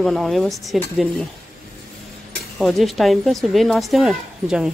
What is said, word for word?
बनाओगे बस सिर्फ दिन में, और जिस टाइम पे सुबह नाश्ते में जमी